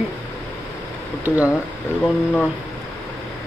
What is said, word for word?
கொடுத்துருக்காங்க. இது கொஞ்சம்